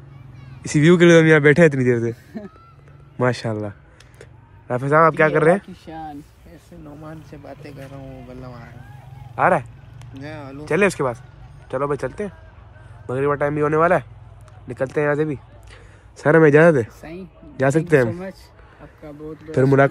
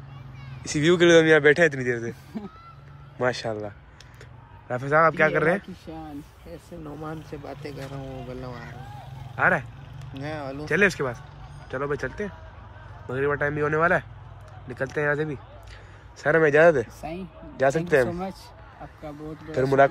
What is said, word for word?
इसी व्यू के लिए हम यहाँ बैठे इतनी देर से। माशाल्लाह। राफिज साहब आप क्या कर रहे हैं? ऐसे नोमान से बातें कर रहा हूँ, गल्ला मार रहा हूँ। आ रहा है? चले उसके पास। चलो भाई चलते हैं, मगरिब का टाइम भी होने वाला है, निकलते हैं यहाँ से भी। सर हमें इजाजत है? जा सकते हैं? आपका बहुत बहुत फिर मुलाकात।